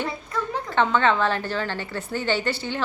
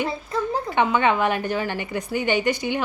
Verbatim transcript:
కమ్మ కావాలంటే చూడండి నెక్లెస్. ఇది అయితే స్టీల్